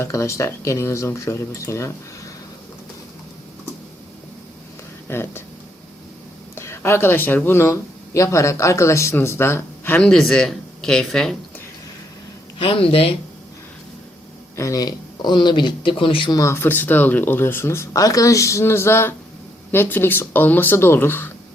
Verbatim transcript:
Arkadaşlar gene yazalım şöyle mesela. Evet. Arkadaşlar bunu yaparak arkadaşınızla hem dizi keyfe hem de yani onunla birlikte konuşma fırsatı oluyorsunuz. Arkadaşınızla Netflix olmasa da olur.